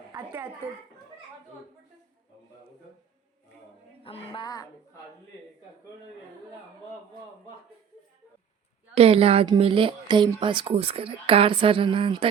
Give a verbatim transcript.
ಅತ್ತೆ ಅತ್ತೆ ಎಲ್ಲ ಆದಮೇಲೆ ಟೈಮ್ ಪಾಸ್ಗೋಸ್ಕರ ಕಾರ್ ಸಾರೋಣ ಅಂತ